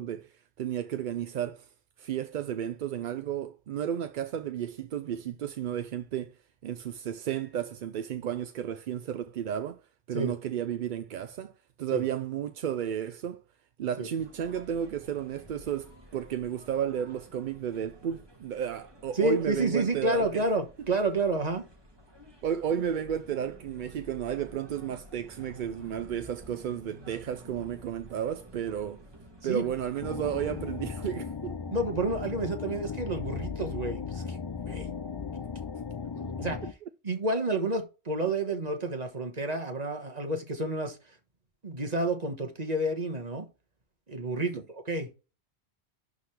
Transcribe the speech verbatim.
donde tenía que organizar fiestas, eventos en algo. No era una casa de viejitos, viejitos, sino de gente en sus sesenta, sesenta y cinco años que recién se retiraba, pero sí. no quería vivir en casa. Entonces sí. había mucho de eso. La sí. chimichanga, tengo que ser honesto, eso es porque me gustaba leer los cómics de Deadpool. Sí, hoy me sí, sí, sí, sí, claro, que... claro, claro, claro, ajá. Hoy, hoy me vengo a enterar que en México no hay, de pronto es más Tex-Mex, es más de esas cosas de Texas, como me comentabas, pero, pero sí. bueno, al menos hoy aprendí algo. No, pero por ejemplo, alguien me decía también, es que los burritos, güey, pues que, güey, o sea, igual en algunos poblados ahí del norte de la frontera habrá algo así que son unas guisado con tortilla de harina, ¿no? El burrito, ok.